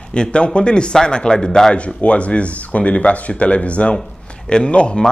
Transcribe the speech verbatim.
Então, quando ele sai na claridade, ou às vezes quando ele vai assistir televisão, é normal